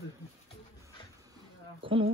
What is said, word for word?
この